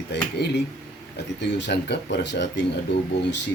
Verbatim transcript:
tayo kailig. At ito yung sangkap para sa ating adobong